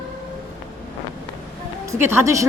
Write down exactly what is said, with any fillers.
두 개 다 드실래요?